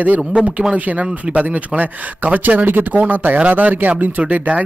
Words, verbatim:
இதே ரொம்ப முக்கியமான விஷயம் என்னன்னு சொல்லி பார்த்தீங்கன்னு வச்சுக்கோங்களேன், கவர்ச்சியாக நடிக்கிறதுக்கும் நான் தயாராக தான் இருக்கேன் அப்படின்னு சொல்லிட்டு